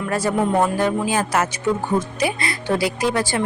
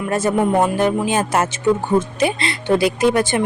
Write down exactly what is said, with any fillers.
আমরা যাব মন্দারমণি আর তাজপুর ঘুরতে। তো দেখতেই পাচ্ছ আমি